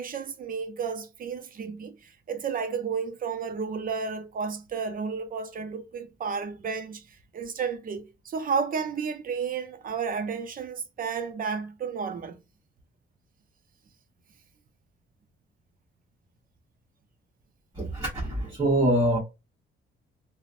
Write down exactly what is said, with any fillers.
Stations make us feel sleepy. It's like a going from a roller coaster, roller coaster to quick park bench instantly. So how can we train our attention span back to normal? So, uh,